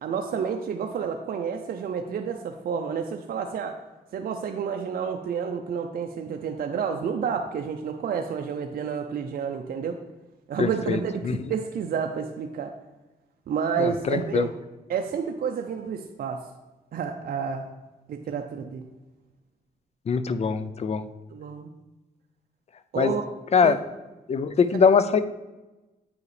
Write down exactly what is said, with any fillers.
a nossa mente, igual eu falei, ela conhece a geometria dessa forma, né? Se eu te falar assim, ah, você consegue imaginar um triângulo que não tem cento e oitenta graus? Não dá, porque a gente não conhece uma geometria não euclidiana, entendeu? É uma coisa que eu teria que pesquisar para explicar. Mas ah, é, é sempre coisa vindo do espaço, a, a literatura dele. Muito bom, muito bom. Muito bom. Mas, oh, cara, eu vou ter que dar uma saída.